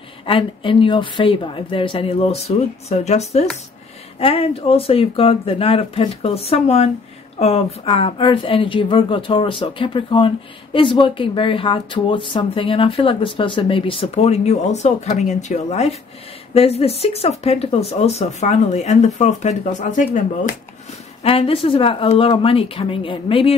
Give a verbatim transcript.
and in your favor if there is any lawsuit. So justice. And also you've got the Knight of Pentacles. Someone of um, earth energy, Virgo, Taurus or Capricorn, is working very hard towards something, and I feel like this person may be supporting you also, coming into your life. There's the Six of Pentacles also finally, and the Four of Pentacles. I'll take them both. And this is about a lot of money coming in. Maybe